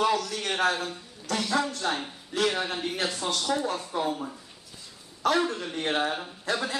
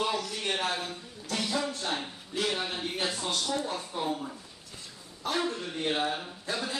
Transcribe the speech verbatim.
Vooral leraren die jong zijn, leraren die net van school afkomen. Oudere leraren hebben echt